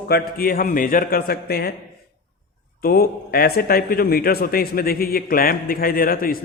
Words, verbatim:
Cut किए हम major कर सकते हैं। तो ऐसे टाइप के जो मीटर्स होते हैं, इसमें देखिए ये क्लैंप दिखाई दे रहा है, तो इसमें